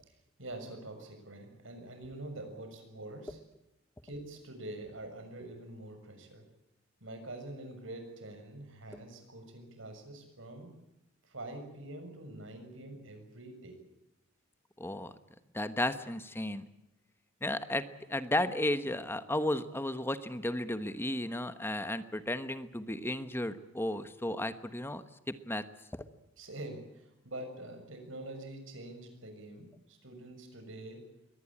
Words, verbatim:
Yeah, so toxic, right? And and you know that what's worse? Kids today are under even more pressure. My cousin in grade ten has coaching classes from five p m to nine p m every day. Oh, that that's insane. Yeah, at at that age, uh, I was I was watching W W E, you know, and, and pretending to be injured, oh, so I could, you know, skip maths. Same, but uh, technology changed the game. Students today